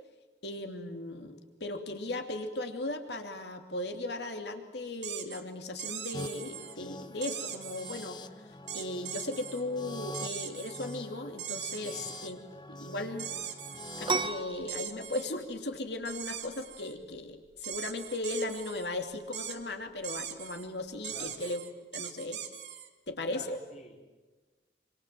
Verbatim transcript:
em, pero quería pedir tu ayuda para poder llevar adelante la organización de, de, de esto. Como, bueno, eh, yo sé que tú eh, eres su amigo, entonces eh, igual eh, ahí me puedes ir sugiriendo algunas cosas que, que seguramente él a mí no me va a decir como su hermana, pero así como amigo sí, que, que le gusta, no sé, ¿te parece?